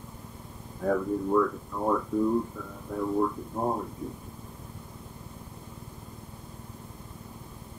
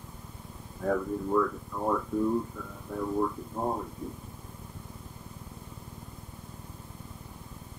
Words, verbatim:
I never did work at North Schools, and I never worked at Norman Schools.